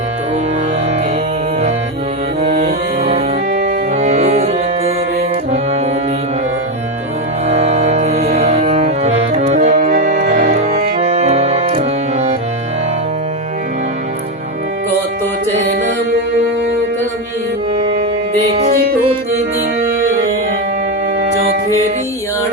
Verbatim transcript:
দেখি প্রতিদিন চোখের